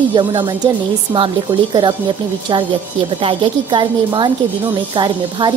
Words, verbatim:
यमुना मंडल ने इस मामले को लेकर अपने अपने विचार व्यक्त किए। बताया गया कि कार्य निर्माण के दिनों में कार्य में भारी